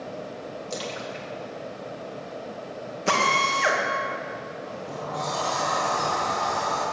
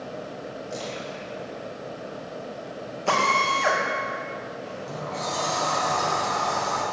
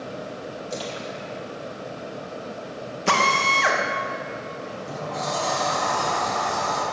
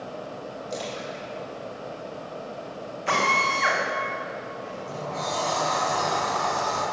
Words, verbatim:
(no speech)